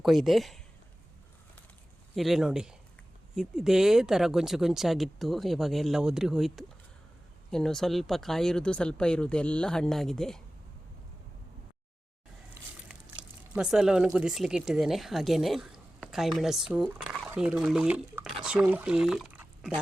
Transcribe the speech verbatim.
ಕೊಯ್ದೆ. ಇಲ್ಲಿ ನೋಡಿ ಇದೇ ಥರ ಗೊಂಚು ಗೊಂಚಾಗಿತ್ತು, ಇವಾಗ ಎಲ್ಲ ಉದುರಿ ಹೋಯಿತು. ಇನ್ನು ಸ್ವಲ್ಪ ಕಾಯಿ ಇರೋದು ಸ್ವಲ್ಪ ಇರೋದು ಎಲ್ಲ ಹಣ್ಣಾಗಿದೆ. ಮಸಾಲವನ್ನು ಕುದಿಸ್ಲಿಕ್ಕೆ ಇಟ್ಟಿದ್ದೇನೆ. ಹಾಗೆಯೇ ಕಾಯಿ ಮೆಣಸು, ಈರುಳ್ಳಿ, ಶುಂಠಿ,